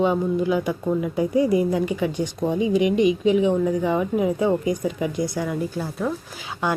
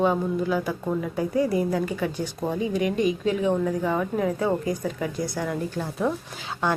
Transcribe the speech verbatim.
ముందులా తక్కువ ఉన్నట్టయితే దేని దానికి కట్ చేసుకోవాలి. ఇవి రెండు ఈక్వల్గా ఉన్నది కాబట్టి నేనైతే ఒకేసారి కట్ చేశానండి క్లాత్.